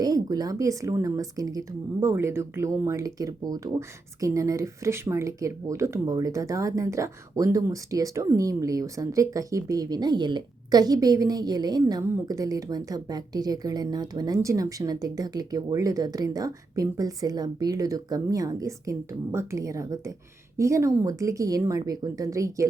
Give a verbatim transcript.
ಗುಲಾಬಿ ಎಸಳು ನಮ್ಮ ಸ್ಕಿನ್ಗೆ ತುಂಬ ಒಳ್ಳೆಯದು, ಗ್ಲೋ ಮಾಡಲಿಕ್ಕಿರ್ಬೋದು, ಸ್ಕಿನ್ನನ್ನು ರಿಫ್ರೆಶ್ ಮಾಡಲಿಕ್ಕಿರ್ಬೋದು, ತುಂಬ ಒಳ್ಳೆಯದು. ಅದಾದ ನಂತರ ಒಂದು ಮುಷ್ಟಿಯಷ್ಟು ನೀಮ್ ಲೀವ್ಸ್ ಅಂದರೆ ಕಹಿ ಬೇವಿನ ಎಲೆ. ಕಹಿ ಬೇವಿನ ಎಲೆ ನಮ್ಮ ಮುಖದಲ್ಲಿರುವಂಥ ಬ್ಯಾಕ್ಟೀರಿಯಾಗಳನ್ನು ಅಥವಾ ನಂಜಿನಂಶನ ತೆಗೆದುಹಾಕಲಿಕ್ಕೆ ಒಳ್ಳೆಯದು. ಅದರಿಂದ ಪಿಂಪಲ್ಸ್ ಎಲ್ಲ ಬೀಳೋದು ಕಮ್ಮಿ ಆಗಿ ಸ್ಕಿನ್ ತುಂಬ ಕ್ಲಿಯರ್ ಆಗುತ್ತೆ. ಈಗ ನಾವು ಮೊದಲಿಗೆ ಏನು ಮಾಡಬೇಕು ಅಂತಂದರೆ